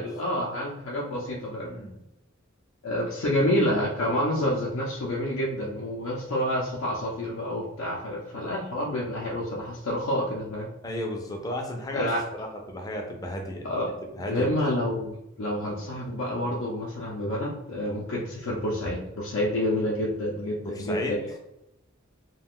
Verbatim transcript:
آه، يعني حاجات بسيطة فاهم. آه، بس جميلة كمنظر ذات نفسه جميل جدا، ويا اسطى بقى صوت عصافير بقى وبتاع فاهم، فلا الحوار بيبقى حلو صراحة، استرخاء كده فاهم. ايوه بالظبط، هو احسن حاجه آه، الصراحه تبقى حاجه تبقى هاديه، الدنيا آه، تبقى هاديه انما وبتاع. لو لو هنصحك بقى برضه مثلا ببلد، آه، ممكن تسافر بورسعيد. بورسعيد دي جميلة جدا جدا جدا بورسعيد. يعني.